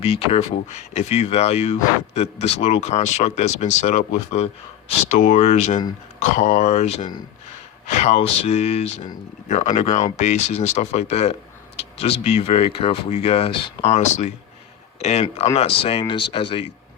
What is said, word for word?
be careful. If you value the, this little construct that's been set up with the stores and cars and houses and your underground bases and stuff like that, just be very careful, you guys, honestly. And I'm not saying this as a